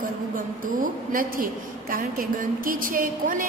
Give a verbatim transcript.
કરવું ગમતું નથી, કારણ કે ગંદકી છે કોને